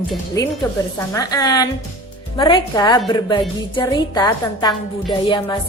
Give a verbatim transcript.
menjalin kebersamaan. Mereka berbagi cerita tentang budaya masing-masing